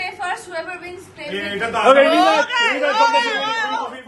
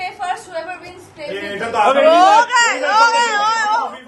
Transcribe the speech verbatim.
First, whoever wins, plays. Okay, okay, okay.